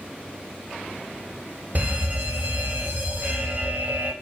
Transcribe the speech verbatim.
(no speech)